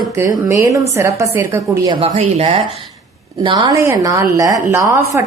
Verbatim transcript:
மேலும் சிறப்ப சேர்க்கக்கூடிய வகையில நாளைய நாள்ல லா ஆஃப்